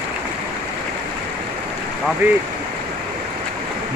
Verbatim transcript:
काफ़ी